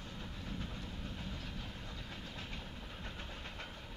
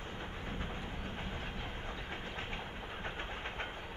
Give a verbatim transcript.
(no speech)